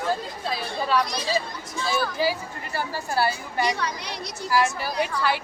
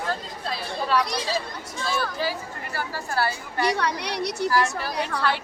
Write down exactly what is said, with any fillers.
This is Ayodhya Ram Mandir. Ayodhya is pretty on the Sarayu bank, and uh, its height